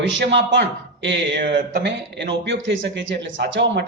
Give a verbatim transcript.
ભવિષ્યમાં પણ એ તમે એનો ઉપયોગ થઈ શકે છે. એટલે સાચવવા માટે